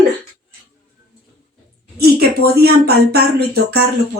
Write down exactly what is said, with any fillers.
y que podían palparlo y tocarlo por